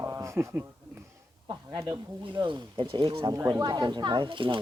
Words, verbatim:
เป็นสิอีกสามคนจะเป็นจังไดพี่น้อง